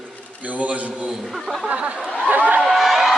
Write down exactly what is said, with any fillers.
외워가지고